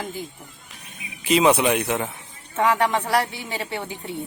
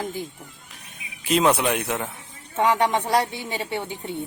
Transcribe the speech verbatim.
ਮਨਦੀਪ ਕੌਰ। ਕੀ ਮਸਲਾ ਜੀ ਸਾਰਾ? ਤਾਂ ਦਾ ਮਸਲਾ ਵੀ ਮੇਰੇ ਪਿਓ ਦੀ ਖਰੀਦ